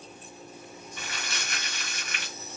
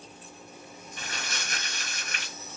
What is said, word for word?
(no speech)